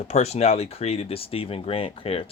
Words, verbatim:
the personality created this Stephen Grant character.